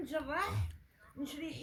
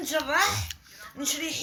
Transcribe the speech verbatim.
جراح نشري